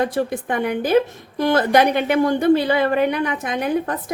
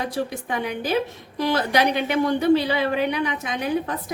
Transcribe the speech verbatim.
చూపిస్తానండి. దానికంటే ముందు మీలో ఎవరైనా నా ఛానల్ని ఫస్ట్